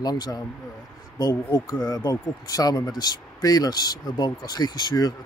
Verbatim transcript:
Langzaam uh, bouw ik ook, uh, bouw ik ook samen met de spelers, uh, bouw ik als regisseur